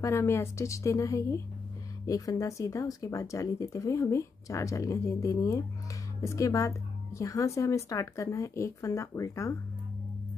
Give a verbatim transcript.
पर हमें स्टिच देना है। ये एक फंदा सीधा, उसके बाद जाली देते हुए हमें चार जालियाँ देनी है। इसके बाद यहाँ से हमें स्टार्ट करना है एक फंदा उल्टा,